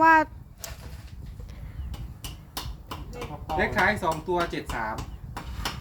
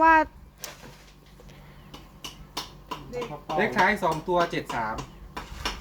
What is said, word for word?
ว่าเลขท้ายสองตัวเจ็ดสาม